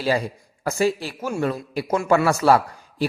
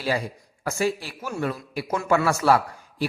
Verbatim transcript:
आहे, असे एकूण मिळून एकोणपन्नास लाख